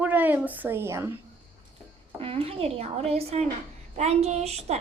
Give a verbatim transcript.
Buraya mı sayayım? Hmm, hayır ya, oraya sayma. Bence şu taraf.